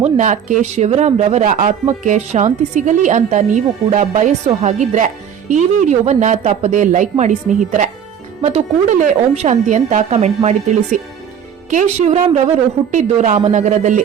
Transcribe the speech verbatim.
ಮುನ್ನ ಕೆ ಶಿವರಾಮ್ ರವರ ಆತ್ಮಕ್ಕೆ ಶಾಂತಿ ಸಿಗಲಿ ಅಂತ ನೀವು ಕೂಡ ಬಯಸೋ ಹಾಗಿದ್ರೆ ಈ ವಿಡಿಯೋವನ್ನ ತಪ್ಪದೆ ಲೈಕ್ ಮಾಡಿ ಸ್ನೇಹಿತರೆ, ಮತ್ತು ಕೂಡಲೇ ಓಂ ಶಾಂತಿ ಅಂತ ಕಮೆಂಟ್ ಮಾಡಿ ತಿಳಿಸಿ. ಕೆ ಶಿವರಾಮ್ ರವರು ಹುಟ್ಟಿದ್ದು ರಾಮನಗರದಲ್ಲಿ.